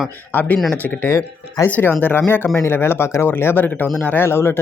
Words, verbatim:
அப்படின்னு நினச்சிக்கிட்டு ஐஸ்வர்யா வந்து ரம்யா கம்பெனியில் வேலை பார்க்குற ஒரு லேபர்கிட்ட வந்து நிறையா லவ் லெட்டர்